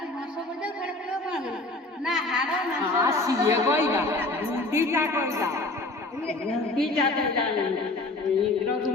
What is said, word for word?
ନା ହାଡ଼ ମାଂସ ସିଏ କହିବା ବୁଦ୍ଧିଟା କହିବା ବୁଦ୍ଧିଟା ଇଂରେଜ